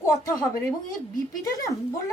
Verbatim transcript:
কথা হবে না। এবং এর বিপিটা না বললাম